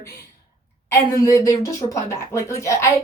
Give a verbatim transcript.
And then they, they just replied back. Like, like I,